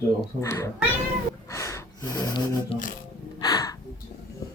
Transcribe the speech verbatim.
저 소리야. 소리야 하려줘.